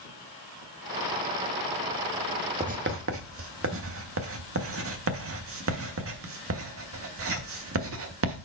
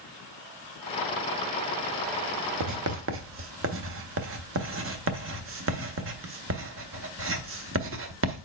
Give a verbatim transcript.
(no speech)